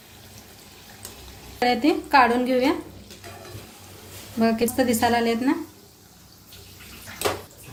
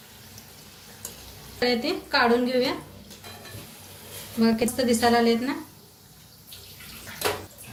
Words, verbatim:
ते काढून घेऊया. बघ किती दिसायला आलेत ना.